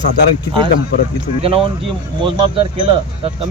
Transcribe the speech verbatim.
साधारण किती डंपर इथून जी मोजमाप जर केलं तर